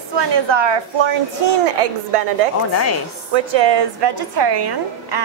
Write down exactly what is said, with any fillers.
This one is our Florentine Eggs Benedict. Oh, nice. Which is vegetarian. And